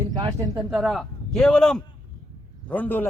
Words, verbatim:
దీని కాస్ట్ ఎంత అంటారా? కేవలం రెండు